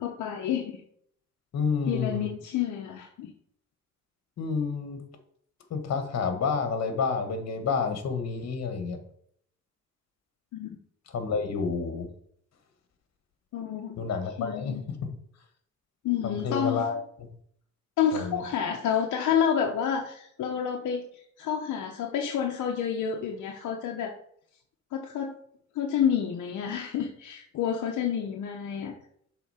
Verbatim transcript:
ก็ไป อืทีละนิดมใช่ไหมล่ะอืมก็ทักหาบ้างอะไรบ้างเป็นไงบ้างช่วงนี้อะไรเงี้ยอืมทำอะไรอยู่โอดูหนังกันไหม เคอื ฟังเพลต้อง งอะไรต้องเข้าอะไรเงี้ยหาเขาแต่ถ้าเราแบบว่าเราเราไปเข้าหาเขาไปชวนเขาเยอะๆอย่างเงี้ยเขาจะแบบเขาเขาเขาจะหนีไหมอ่ะกลัวเขาจะหนีไหมอ่ะ